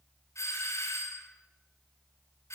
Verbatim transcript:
(no speech)